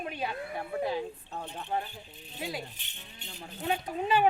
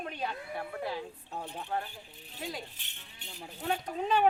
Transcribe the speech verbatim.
முடியாது. உனக்கு உன்ன